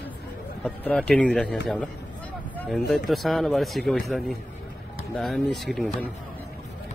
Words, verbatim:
खतरा ट्रेनिङ दिइरहेको छ यहाँ चाहिँ हामीलाई हेर्नु त यत्रो सानो भएर सिकेपछि त नि दामी स्केटिङ हुन्छ नि